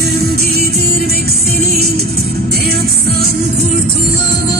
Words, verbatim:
Giydirmek senin, ne yapsam kurtulamam.